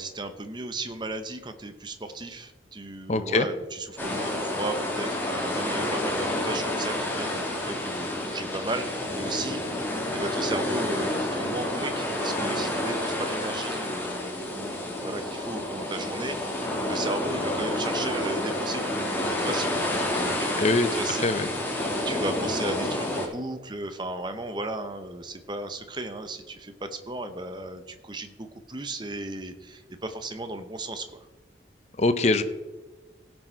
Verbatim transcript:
C'était un peu mieux aussi aux maladies quand tu es plus sportif. Tu, Ok. voilà, tu souffres moins de froid, peut-être. Des avantages comme ça qui fait que bouger pas mal. Mais aussi, bah, ton cerveau est moins bruyant parce que si tu ne dépenses pas d'énergie voilà, qu'il faut pendant ta journée, le cerveau va chercher à dépenser plus de façon. Et oui, tout à fait, oui. Tu vas penser à des trucs en boucle, enfin vraiment voilà, hein, c'est pas un secret, hein, si tu fais pas de sport, et ben, tu cogites beaucoup plus et, et pas forcément dans le bon sens quoi. Ok, je